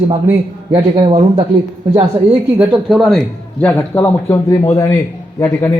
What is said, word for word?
मागणी या ठिकाणी वाढवून टाकली. म्हणजे असा एकही घटक ठेवला नाही ज्या घटकाला मुख्यमंत्री महोदयांनी या ठिकाणी